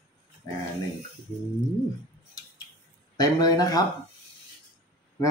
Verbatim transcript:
อ่าหนึ่งเต็มเลยนะครับ